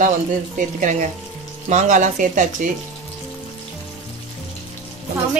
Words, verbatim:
வந்து சேர்த்துக்கிறேங்க. மாங்காய்லாம் சேர்த்தாச்சு.